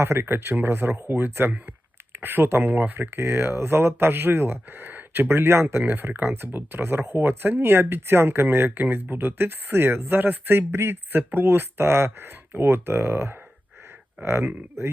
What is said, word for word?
Африка чим розрахується? Що там у Африки? Золота жила? Чи брильянтами африканці будуть розраховуватися? Ні, обіцянками якимись будуть. І все. Зараз цей брік це просто от...